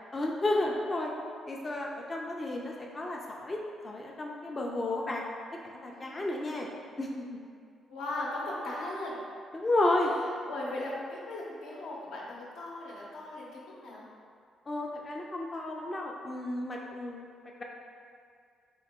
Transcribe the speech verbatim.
Ờ, đúng rồi. Thì s ở trong đó thì nó sẽ có là sỏi, sỏi ở trong cái bờ hồ á bạn, với cả là cá nữa nha. Wow, có cả cá luôn! Đúng rồi. Uầy, vậy là cái bây giờ cái hồ của bạn là nó to là nó to đến cái mức nào? Ờ, thật ra nó không to lắm đâu, ừm, mặt, ừm, mặt đ